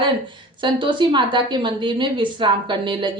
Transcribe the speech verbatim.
संतोषी माता के मंदिर में विश्राम करने लगी।